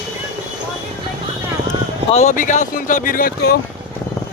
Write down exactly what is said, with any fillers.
अब अभी क्या सुन्छ बिरगजको